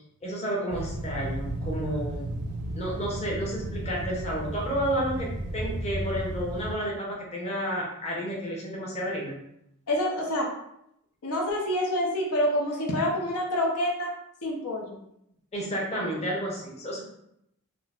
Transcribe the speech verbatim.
Eso es algo como extraño, como no no sé no sé explicarte el sabor. ¿Tú has probado algo que ten que, por ejemplo, una bola de papa que tenga harina y que le echen demasiada harina? Eso, o sea, no sé si eso en sí, pero como si fuera como una croqueta sin pollo. Exactamente, algo así. So